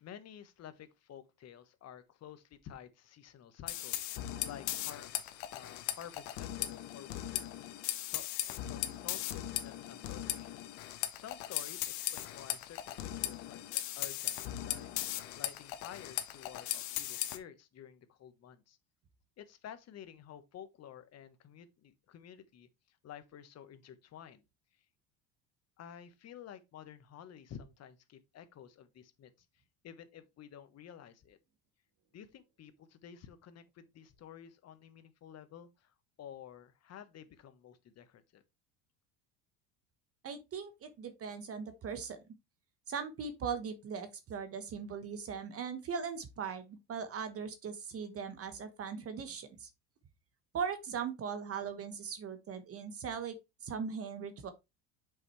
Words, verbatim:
Many Slavic folk tales are closely tied to seasonal cycles, like har- uh, harvest festival or winter sol- sol- solstice ce- uh, celebrations. Some stories explain why certain rituals are, are done, like lighting fires to ward off evil spirits during the cold months. It's fascinating how folklore and community, community life are so intertwined. I feel like modern holidays sometimes keep echoes of these myths, even if we don't realize it. Do you think people today still connect with these stories on a meaningful level, or have they become mostly decorative? I think it depends on the person. Some people deeply explore the symbolism and feel inspired, while others just see them as a fun traditions. For example, Halloween is rooted in Celtic Samhain ritual,